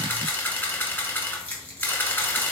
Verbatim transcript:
(no speech)